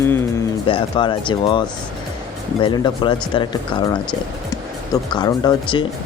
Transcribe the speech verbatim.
হুম ব্যাপার আছে বস, বেলুনটা ফোলাচ্ছে তার একটা কারণ আছে। তো কারণটা হচ্ছে